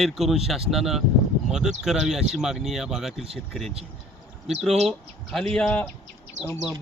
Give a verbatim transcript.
जाहीर करून शासनानं मदत करावी अशी मागणी या भागातील शेतकऱ्यांची. मित्रहो, खाली या